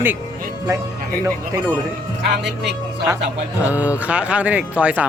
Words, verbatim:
เทคนิคเทคโนโลยีข้างเทคนิคซอยสามไฟเออข้างเทคนิคซอยสาม